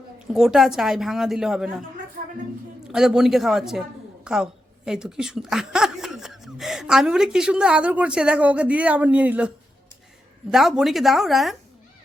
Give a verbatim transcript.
গোটা চাই, ভাঙা দিলে হবে না। আচ্ছা বনিকে খাওয়াচ্ছে, খাও। এই তো কি সুন্দর, আমি বলি কি সুন্দর আদর করছে, দেখো ওকে দিয়ে আবার নিয়ে নিল। দাও বনিকে দাও রায়ান।